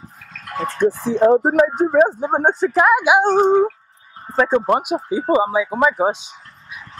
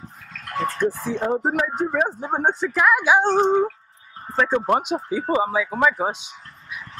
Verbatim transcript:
Let's go see all the Nigerians living in Chicago. It's like a bunch of people. I'm like, oh my gosh.